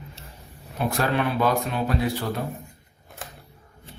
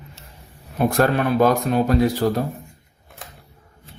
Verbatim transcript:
ఒకసారి మనం బాక్స్ని ఓపెన్ చేసి చూద్దాం.